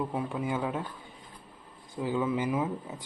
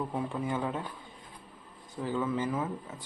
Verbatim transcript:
Company ওয়ালারা। So এগুলো manual.